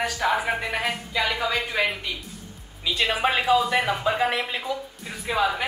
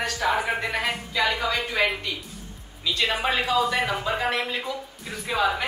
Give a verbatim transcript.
Start कर देना है। क्या लिखा हुआ है? ट्वेंटी। नीचे नंबर लिखा होता है, नंबर का नेम लिखो, फिर उसके बाद में